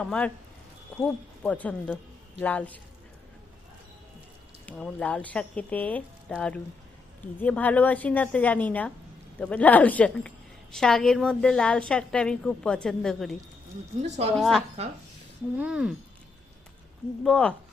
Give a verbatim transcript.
আমার খুব পছন্দ লাল শাক, লাল শাক খেতে দারুণ। কী যে ভালোবাসি না তো জানি না, তবে লাল শাক, শাকের মধ্যে লাল শাকটা আমি খুব পছন্দ করি। হুম বাহ,